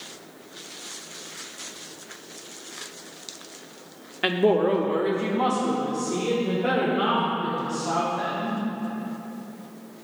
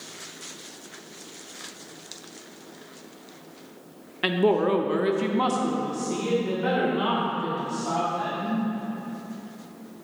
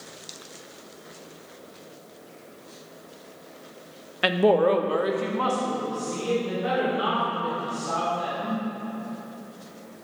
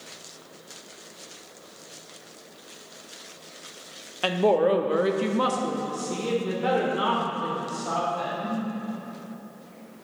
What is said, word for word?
And moreover, if you must see it, you better not stop them.